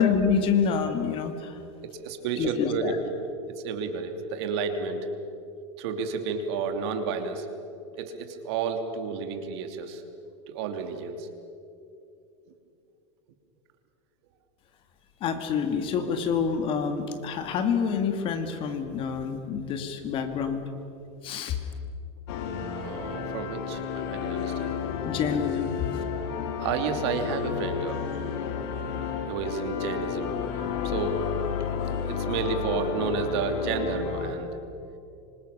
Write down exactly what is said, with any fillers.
religion, um, you know, It's spiritual teaches that. purity. It's everywhere. It's the enlightenment through discipline or non-violence. It's it's all to living creatures, to all religions. Absolutely. So, so um, ha- have you any friends from um this background, Uh, from which I, I don't understand. Jainism? Ah, yes, I have a friend uh, who is in Jainism. So it's mainly for known as the Jain Dharma, and